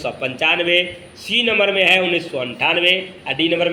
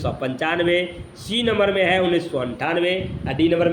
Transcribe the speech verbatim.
सौ पंचानवे, सी नंबर में है उन्नीस सौ अंठानवे और डी नंबर